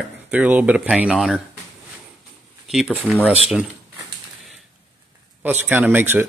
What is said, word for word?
Threw a little bit of paint on her. Keep her from rusting. Plus it kind of makes it